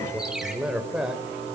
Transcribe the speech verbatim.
As a matter of fact,